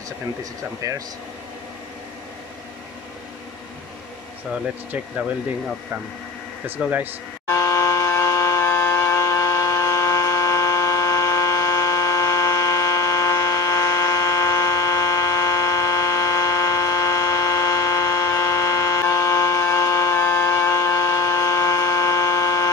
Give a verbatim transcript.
seventy-six amperes. So let's check the welding outcome. Let's go, guys.